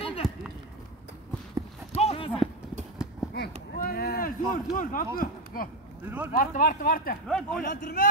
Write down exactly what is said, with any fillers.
Zor zor kapı. Vardı vardı vardı. Oynatırma.